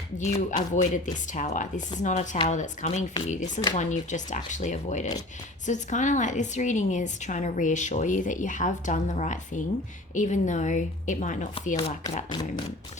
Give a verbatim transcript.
you avoided this tower. This is not a tower that's coming for you. This is one you've just actually avoided. So it's kind of like this reading is trying to reassure you that you have done the right thing, even though it might not feel like it at the moment.